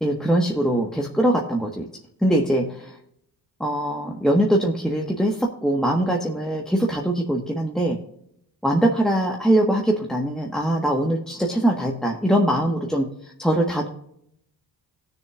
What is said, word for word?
예 그런 식으로 계속 끌어갔던 거죠 이제. 근데 이제 어 연휴도 좀 길기도 했었고 마음가짐을 계속 다독이고 있긴 한데 완벽하라 하려고 하기보다는 '아 나 오늘 진짜 최선을 다했다.' 이런 마음으로 좀 저를 다